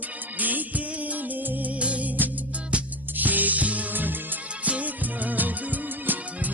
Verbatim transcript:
বিকেলে শেখালো শেখালো